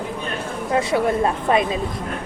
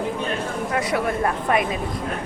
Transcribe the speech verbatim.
rasgulla finally